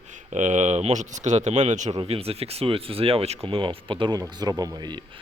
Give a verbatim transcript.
Можете сказати менеджеру, він зафіксує цю заявочку, ми вам в подарунок зробимо її.